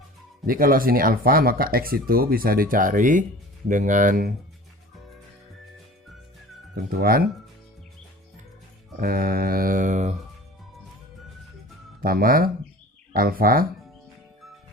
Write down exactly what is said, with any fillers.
Jadi kalau sini alfa, maka X itu bisa dicari dengan tentuan eh, pertama alfa